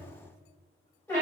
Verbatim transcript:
(no speech)